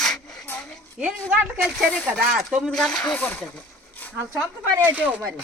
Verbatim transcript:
ఎనిమిది గంటలకు వెళ్తేనే కదా తొమ్మిది గంటలకు కొడుతుంది వాళ్ళ సొంత పని ఏంటో మరి.